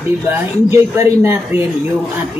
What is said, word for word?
Diba? Enjoy pa rin natin yung ating